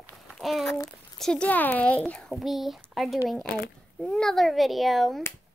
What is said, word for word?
And today we are doing a, another video